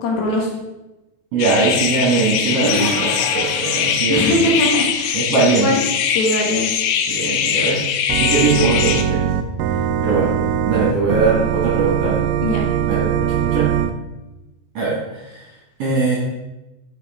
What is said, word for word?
Con rulos. Ya, ahí sí ya me hice la duda. Sí, es, es valiente. Igual, sí, valiente. Sí, ya ves. Sí, que dice con ustedes. Pero bueno, dale, te voy a dar otra pregunta. Ya. A ver, ¿me escuchas? A ver. Eh.